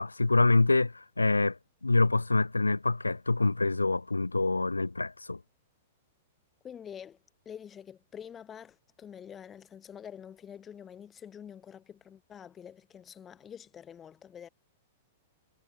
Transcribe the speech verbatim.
sicuramente eh, glielo posso mettere nel pacchetto, compreso appunto nel prezzo. Quindi lei dice che prima parto meglio è, nel senso magari non fine giugno, ma inizio giugno è ancora più probabile, perché insomma io ci terrei molto a vedere.